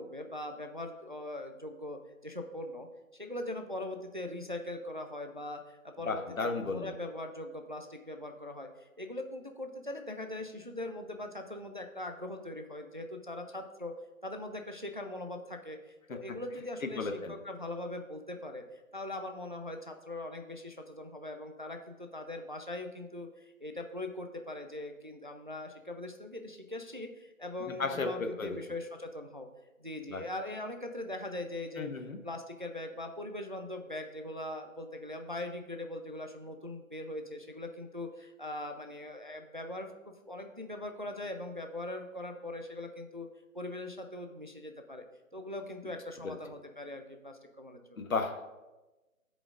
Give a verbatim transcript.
করবে বা ব্যবহার অ যোগ্য যেসব পণ্য সেগুলো যেন পরবর্তীতে রিসাইকেল করা হয় বা আ বাহ! পরবর্তীতে দারুণ বললেন। পুনরায় ব্যবহারযোগ্য প্লাস্টিক ব্যবহার করা হয়। এগুলো কিন্তু করতে চাইলে দেখা যায় শিশুদের মধ্যে বা ছাত্রের মধ্যে একটা আগ্রহ তৈরি হয়। যেহেতু যারা ছাত্র তাদের মধ্যে একটা শেখার মনোভাব থাকে। তো এগুলো যদি ঠিক আসলে বলেছেন। শিক্ষকরা ভালোভাবে বলতে পারে, তাহলে আমার মনে হয় ছাত্ররা অনেক বেশি সচেতন হবে এবং তারা কিন্তু তাদের বাসায়ও কিন্তু এটা প্রয়োগ করতে পারে যে কিন্তু আমরা শিক্ষা প্রতিষ্ঠান থেকে এটা শিখে আসছি এবং এটা বাসায় তোমরাও প্রয়োগ কিন্তু এই করবে। বিষয়ে সচেতন হও। জি, জি। বাহ! আর এ অনেক ক্ষেত্রে দেখা যায় যে এই যে হুম, হুম, হুম। প্লাস্টিকের ব্যাগ বা পরিবেশ বান্ধব ব্যাগ যেগুলা বলতে গেলে বায়োডিগ্রেডেবল যেগুলো আসলে নতুন বের হয়েছে সেগুলা কিন্তু আ মানে এ ব্যবহার ফ অনেকদিন ব্যবহার করা যায় এবং ব্যবহার করার পরে সেগুলা কিন্তু পরিবেশের সাথেও মিশে যেতে পারে। তো ওগুলাও কিন্তু একটা বুঝতে সমাধান পেরেছি। হতে পারে আরকি প্লাস্টিক কমানোর জন্য। বাহ!